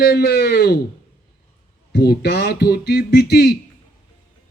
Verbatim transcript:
पोटात होती भीती.